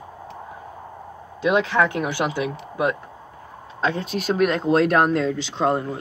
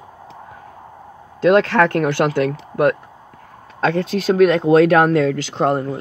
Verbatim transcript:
They're like hacking or something, but I can see somebody like way down there just crawling with